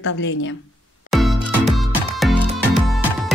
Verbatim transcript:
приготовления.